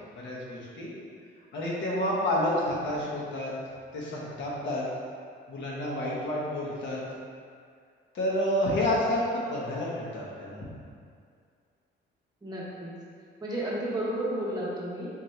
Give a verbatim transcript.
बऱ्याच गोष्टी आणि तेव्हा पालक हताश होतात, ते संतापतात, मुलांना वाईट-वाट बोलतात. तर अ, हे आजकाल खूप बघायला मिळतं आपल्याला. नक्कीच. म्हणजे अगदी बरोबर बोललात तुम्ही.